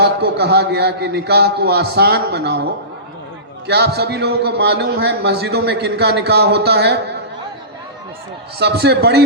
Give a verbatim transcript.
बात को कहा गया कि निकाह को आसान बनाओ। क्या आप सभी लोगों को मालूम है मस्जिदों में किनका निकाह होता है? सबसे बड़ी